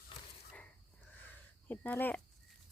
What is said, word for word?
เห็ดนั่นแหละ